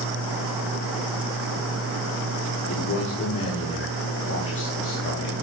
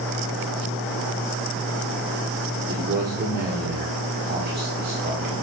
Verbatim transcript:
It was the man there, consciously stalking.